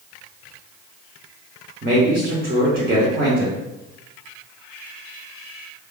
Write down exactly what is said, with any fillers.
Make Eastern tour to get acquainted.